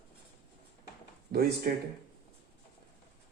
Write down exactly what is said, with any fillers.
दो ही स्टेट है।